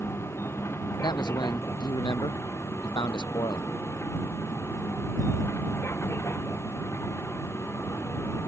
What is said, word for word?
That was when, do you remember? He found a squirrel.